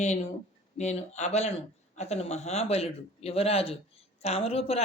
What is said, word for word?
నేను నేను అబలను, అతను మహాబలుడు, యువరాజు, కామరూప